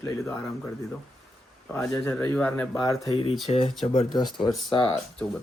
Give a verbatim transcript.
લઈ લીધો, આરામ કરી દીધો. તો આજે છે રવિવાર ને બહાર થઈ રહી છે જબરદસ્ત વરસાદ. જો